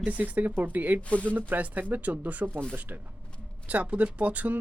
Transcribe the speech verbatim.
Thirty six থেকে forty eight পর্যন্ত price থাকবে চোদ্দোশো পঞ্চাশ টাকা। আচ্ছা, আপুদের পছন্দ